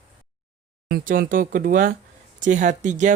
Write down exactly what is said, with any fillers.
Contoh kedua, C H tiga